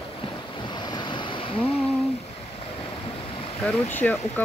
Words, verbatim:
Короче, у кого